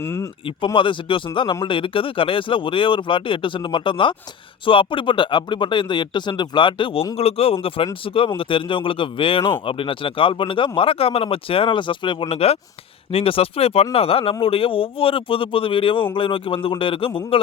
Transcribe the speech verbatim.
இப்போவும் அதே சிச்சுவேஷன் தான் நம்மள்ட்ட இருக்குது. கடைசியில் ஒரே ஒரு ஃப்ளாட்டு எட்டு சென்ட் மட்டும்தான். ஸோ அப்படிப்பட்ட அப்படிப்பட்ட இந்த எட்டு சென்ட் ஃப்ளாட்டு உங்களுக்கோ உங்கள் ஃப்ரெண்ட்ஸுக்கோ உங்கள் தெரிஞ்சவங்களுக்கு வேணும் அப்படின்னாச்சுன்னா கால் பண்ணுங்கள். மறக்காமல் நம்ம சேனலை சப்ஸ்கிரைப் பண்ணுங்கள். நீங்கள் சப்ஸ்கிரைப் பண்ணால் தான் நம்மளுடைய ஒவ்வொரு புது புது வீடியோவும் உங்களை நோக்கி வந்து கொண்டே இருக்கும். உங்களை